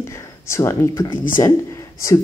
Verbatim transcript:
So let me put these in. So